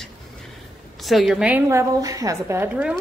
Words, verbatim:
So your main level has a bedroom,